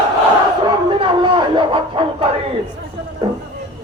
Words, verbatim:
নাসরুম মিনাল্লাহি ওয়া ফাতহুন করিব।